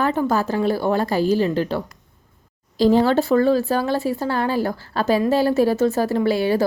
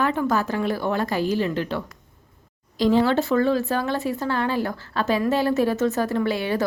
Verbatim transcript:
പാട്ടും പാത്രങ്ങൾ ഓളെ കയ്യിലുണ്ട് കേട്ടോ. ഇനി അങ്ങോട്ട് ഫുൾ ഉത്സവങ്ങളുടെ സീസൺ ആണല്ലോ. അപ്പോൾ എന്തായാലും തിരുവോത്തുത്സവത്തിന് നമ്മൾ ഏഴ്